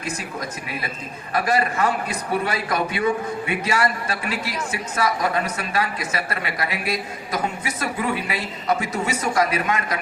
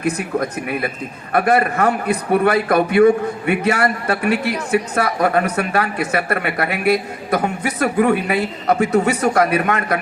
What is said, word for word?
किसी को अच्छी नहीं लगती। अगर हम इस पुरवाई का उपयोग विज्ञान, तकनीकी, शिक्षा और अनुसंधान के क्षेत्र में करेंगे तो हम विश्व गुरु ही नहीं अपितु विश्व का निर्माण करने